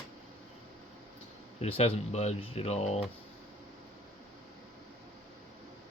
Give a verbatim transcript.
It just hasn't budged at all.